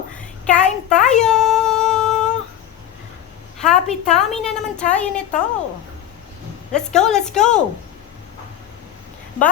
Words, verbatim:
Kain tayo! Happy tummy na naman tayo nito. Let's go, let's go!